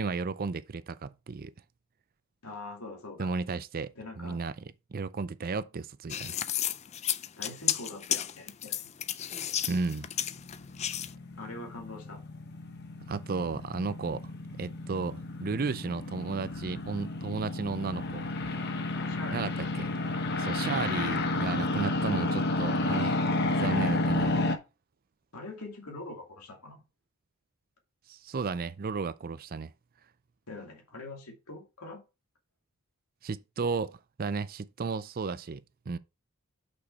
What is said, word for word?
は喜んでくれたかっていうああそうだそうだ質問に対してみんな喜んでたよって嘘ついたね。大成功だったよね。うん。あれは感動した。あとあの子えっとルルーシュの友達友達の女の子なかったっけ。そうシャーリーが亡くなったのもちょっと、ね、残念だったね。あれは結局ロロが殺したのかな。そうだねロロが殺したね。だよね。あれは嫉妬から嫉妬だね。嫉妬もそうだし、うん。